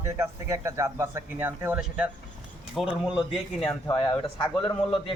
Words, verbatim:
কাছ থেকে একটা জাত বাচ্চা কিনে আনতে হলে সেটা গরুর মূল্য দিয়ে কিনে আনতে হয়, আর ওটা ছাগলের মূল্য দিয়ে